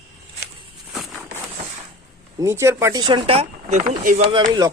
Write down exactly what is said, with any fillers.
নিচের পার্টিশনটা দেখুন এইভাবে আমি লক